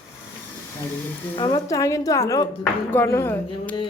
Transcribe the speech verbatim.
আমার চা কিন্তু আরো ঘন হয়।